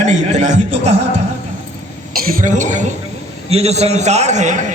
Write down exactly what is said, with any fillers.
इतना ही तो कहा था कि प्रभु ये जो संसार है